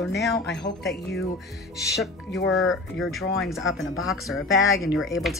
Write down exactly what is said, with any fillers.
So now I hope that you shook your, your drawings up in a box or a bag and you're able